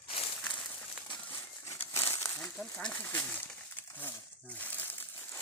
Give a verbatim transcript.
uncle ಕಾಣಿಸುತ್ತೆ ಹಾಂ ಹಾಂ